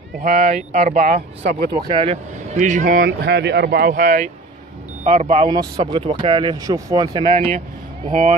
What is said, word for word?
وهاي أربعة صبغة وكالة. نيجي هون هذه أربعة وهاي أربعة ونص صبغة وكالة. شوف هون ثمانية وهون